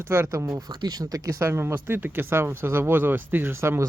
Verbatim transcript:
четвертому фактично такі самі мости, таке саме все завозилось з тих же самих